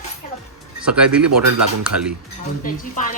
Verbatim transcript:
सकाळी दिली बॉटल टाकून खाली.